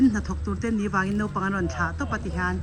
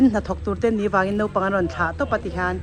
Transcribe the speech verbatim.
na thok tur ten ni wangin no pangaron tha to patihan